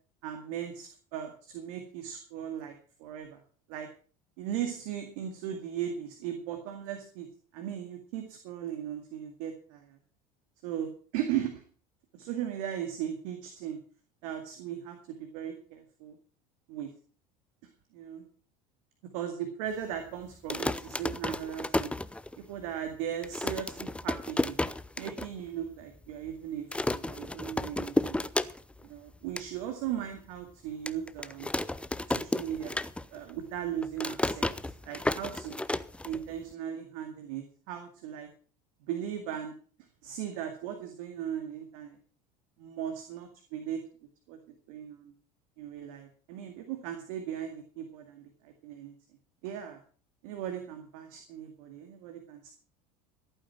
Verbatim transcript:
are meant uh, to make you scroll like forever. Like it leads you into the abyss, a bottomless pit. I mean, you keep scrolling until you get tired. So social media is a huge thing that we have to be very careful with, you know, because the pressure that comes from it is even another thing. People that are there seriously packaging, making you look like you are even a fool for anything. You know, we should also mind how to use um, social media uh, without losing ourselves, like how to intentionally handle it, how to like believe and see that what is going on on the internet must not relate with what is going on in real life. I mean, people can stay behind the keyboard and be typing anything. Yeah, anybody can bash anybody. Anybody can